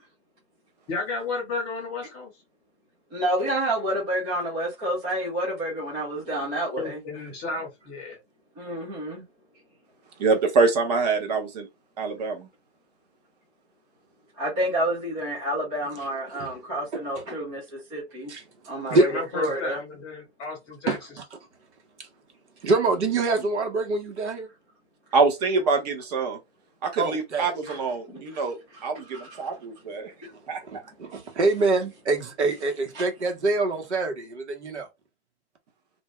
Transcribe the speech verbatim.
Y'all got Whataburger on the West Coast? No, we don't have Whataburger on the West Coast. I ate Whataburger when I was down that way. In the South, yeah. Mm-hmm. Yeah, the first time I had it, I was in Alabama. I think I was either in Alabama or um, crossing over through Mississippi on my way to Florida. Austin, Texas. Drummo, didn't you have some Whataburger when you were down here? I was thinking about getting some. I couldn't oh, leave tacos alone. You know, I was getting tacos back. Hey, man, ex- ex- expect that sale on Saturday, but then you know.